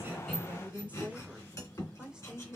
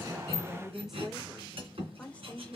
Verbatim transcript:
Evidence wavered. I stay here.